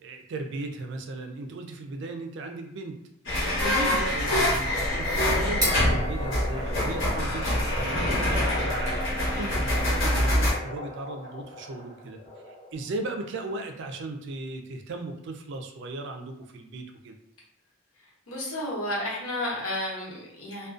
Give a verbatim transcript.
آآ تربيتها مثلًا، أنتِ قُلتِ في البداية إن أنتِ عندِك بنت، تربيتها تعامليها إزاي؟ أو هي تربيتِك أنتِ بتتعاملي وهو بيتعرّض لضغوط في شغله وكده، إزاي بقى بتلاقوا وقت عشان ت تهتموا بطفلة صغيّرة عندكم في البيت وكده؟ بُص، هو إحنا آمم يعني